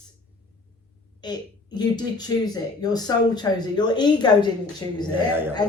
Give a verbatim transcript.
it you did choose it. Your soul chose it. Your ego didn't choose it. Yeah, yeah, and